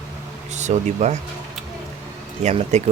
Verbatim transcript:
So, di ba? Yan, take